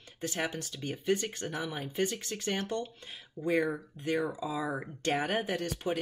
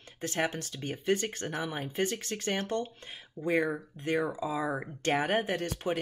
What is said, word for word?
This happens to be a physics, an online physics example where there are data that is put